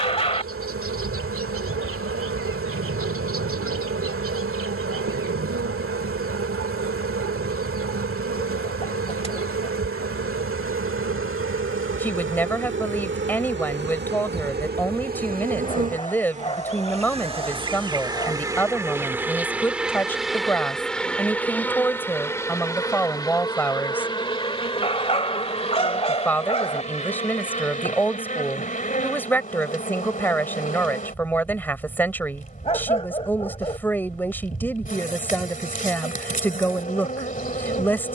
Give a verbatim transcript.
She would never have believed anyone who had told her that only two minutes had been lived between the moment of his stumble and the other moment when his foot touched the grass and he came towards her among the fallen wallflowers. Her father was an English minister of the old school, who was rector of a single parish in Norwich for more than half a century. She was almost afraid when she did hear the sound of his cab to go and look, lest